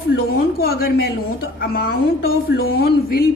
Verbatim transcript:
loan को अगर मैं लूँ तो अमाउंट ऑफ लोन विल